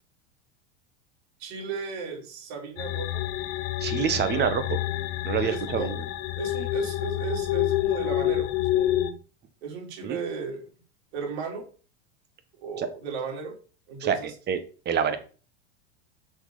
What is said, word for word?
Chile Sabina Rojo. Chile Sabina Rojo. No lo había Es escuchado como, nunca. es un, es, es, es, es como del habanero. Es un, es un ¿Mm? chile hermano O sea, o del habanero. o sea, eh, Entonces, eh, el habanero.